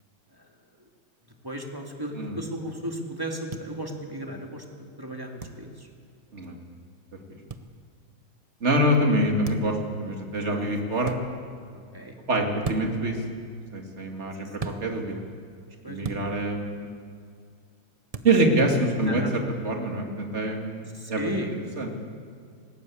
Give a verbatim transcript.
Depois, pronto, eu, eu sou uma pessoa, se pudesse, eu gosto de emigrar, eu gosto de trabalhar noutros países. Hum, é fixe. Não, não, também, também gosto, mas até já vivi fora. Ok. Opa, eu curti muito isso, sem, sem margem para qualquer dúvida. Acho que Pois, emigrar é. E enriquece-nos também, de certa forma, não é? Portanto, é, é bastante sim, interessante.